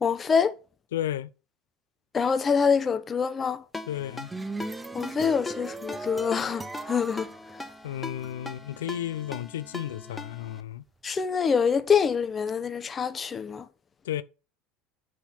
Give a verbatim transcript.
王菲？对然后猜她的一首歌吗？对，王菲有些什么歌啊？嗯，你可以往最近的猜啊。是那有一个电影里面的那个插曲吗？对。